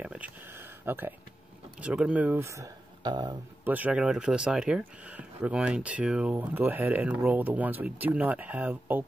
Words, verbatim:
damage. Okay, so we're going to move uh, Blister Dragonoid up to the side here. We're going to go ahead and roll the ones we do not have op